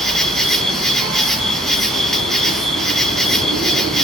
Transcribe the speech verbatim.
(no speech)